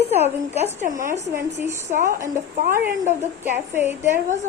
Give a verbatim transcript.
Serving customers. When she saw in the far end of the cafe there was a